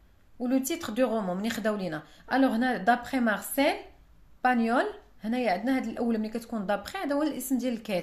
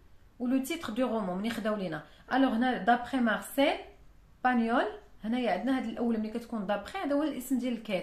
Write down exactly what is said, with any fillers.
ou le titre du roman ملي خداو لينا. الوغ هنا دابخي مارسيل بانيول، هنايا عندنا هاد الاولى ملي كتكون دابخي هذا هو الاسم ديال الكاتب.